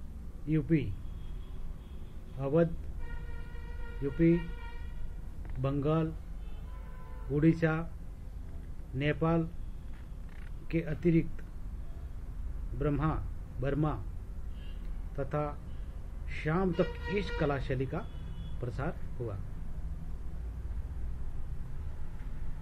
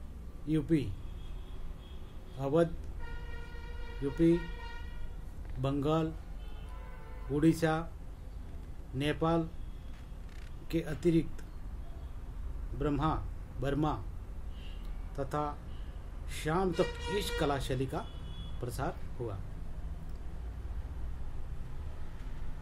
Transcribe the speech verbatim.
UP, Awadh UP, Bengal, Orissa, Nepal के अतिरिक्त Brahma, Burma तथा शाम तक इस कला शैली का प्रसार हुआ।